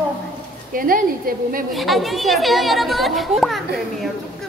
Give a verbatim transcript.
얘는 이제 몸에 묻는 안녕히 계세요 여러분. 조그만 뱀이에요. 조그만.